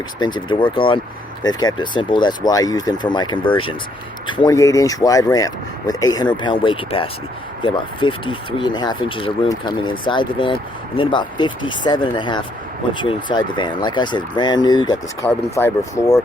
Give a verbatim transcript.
expensive to work on. They've kept it simple. That's why I use them for my conversions. twenty-eight inch wide ramp with eight hundred pound weight capacity. You got about fifty-three and a half inches of room coming inside the van, and then about fifty-seven and a half once you're inside the van. Like I said, brand new. Got this carbon fiber floor.